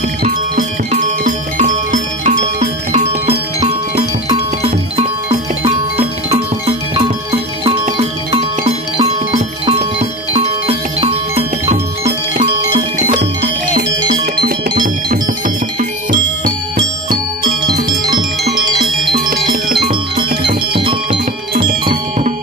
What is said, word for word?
(no speech)